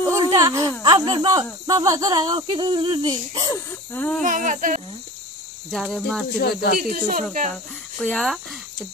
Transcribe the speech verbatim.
উল্টা আপনার মামা তো রাগাও কি বললি মামা তো যারে মারছিল টিটু সরকার কইয়া